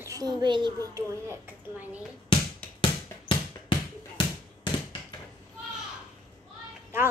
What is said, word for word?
shouldn't really be doing it because of my knee.